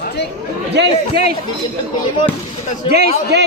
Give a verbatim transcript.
Jace, Jace! Jace, Jace!